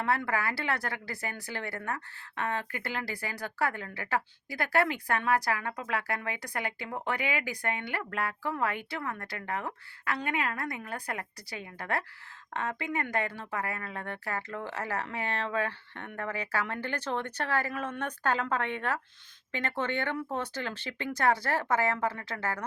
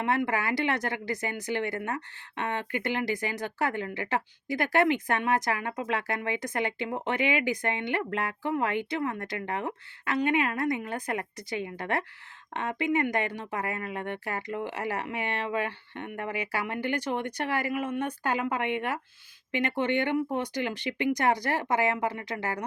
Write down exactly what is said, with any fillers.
Oman ബ്രാൻഡിൽ അജറക് ഡിസൈൻസിൽ വരുന്ന കിഡിലൻ ഡിസൈൻസ് ഒക്കെ അതിലുണ്ട് കേട്ടോ. ഇതൊക്കെ മിക്സ് ആൻഡ് മാച്ച് ആണ്. അപ്പോൾ ബ്ലാക്ക് ആൻഡ് വൈറ്റ് സെലക്ട് ചെയ്യുമ്പോൾ ഒരേ ഡിസൈനിൽ ബ്ലാക്കും വൈറ്റും വന്നിട്ടുണ്ടാകും. അങ്ങനെയാണ് നിങ്ങൾ സെലക്ട് ചെയ്യേണ്ടത്. പിന്നെ എന്തായിരുന്നു പറയാനുള്ളത്? കാറ്റലോ അല്ല എന്താ പറയുക, കമൻറ്റിൽ ചോദിച്ച കാര്യങ്ങളൊന്ന് സ്ഥലം പറയുക. പിന്നെ കൊറിയറും പോസ്റ്റിലും ഷിപ്പിംഗ് ചാർജ് പറയാൻ പറഞ്ഞിട്ടുണ്ടായിരുന്നു.